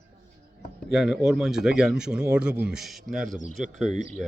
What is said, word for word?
Yani ormancı da gelmiş onu orada bulmuş. Nerede bulacak? Köy yani.